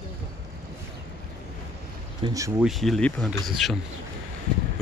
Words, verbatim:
Mensch, wo ich hier lebe, das ist schon